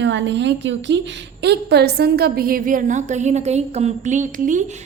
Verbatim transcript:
वाले हैं, क्योंकि एक पर्सन का बिहेवियर ना कहीं ना कहीं कम्प्लीटली